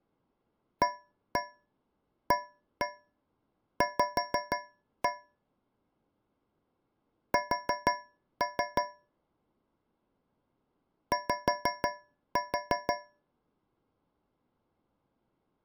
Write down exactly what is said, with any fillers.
(no speech)